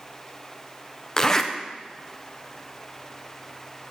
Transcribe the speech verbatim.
(no speech)